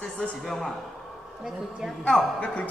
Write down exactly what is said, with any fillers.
这奢侈费用啊？要开价。哦，要开。